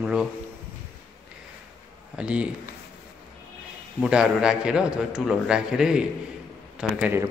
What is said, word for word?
हाम्रो अलि मुढाहरू राखेर अथवा टुलहरू राखेरै तरकारीहरू